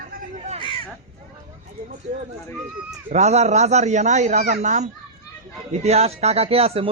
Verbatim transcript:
রাজার রাজার ইয়া নাই, রাজার নাম ইতিহাস কাকা কে আছে?